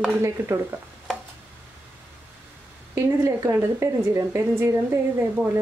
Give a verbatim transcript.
ഇതിലേക്ക് ഇട്ട് കൊടുക്കാം. പിന്നെ ഇതിലേക്ക് വേണ്ടത് പെരുംജീരകം. പെരുംജീരകം ഇതേപോലെ